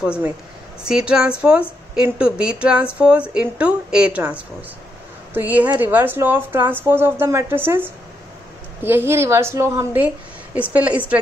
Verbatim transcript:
में C transpose into B transpose into A transpose. तो ये है reverse law of transpose of the matrices. यही रिवर्स लॉ हमने इस पे इस